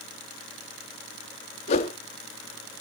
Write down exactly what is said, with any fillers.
(no speech)